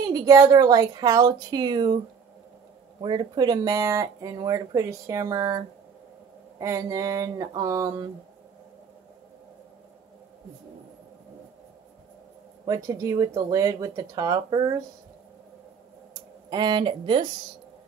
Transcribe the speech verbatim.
together like how to, where to put a matte and where to put a shimmer, and then um, what to do with the lid with the toppers. And this